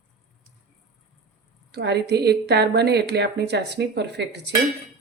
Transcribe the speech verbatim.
તો આ રીતે એક તાર બને એટલે આપણી ચાસણી પરફેક્ટ છે.